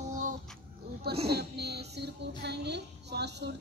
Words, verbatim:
ऊपर से अपने सिर को उठाएंगे, श्वास छोड़